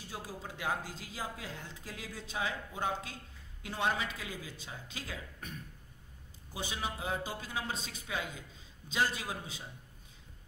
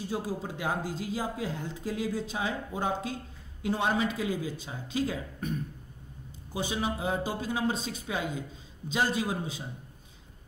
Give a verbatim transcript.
चीज़ों के ऊपर ध्यान दीजिए, ये आपके हेल्थ के लिए भी अच्छा है और आपकी इन्वायरमेंट के लिए भी अच्छा है, ठीक है। क्वेश्चन टॉपिक नंबर सिक्स पे आइए, जल जीवन मिशन।